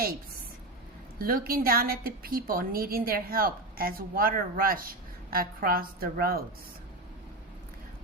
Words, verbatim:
shapes, looking down at the people needing their help as water rushed across the roads.